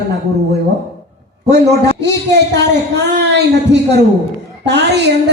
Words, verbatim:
ના ગુરુ હોય હો કોઈ લોઢા ઈ કે તારે કાંઈ નથી કરવું તારી અંદર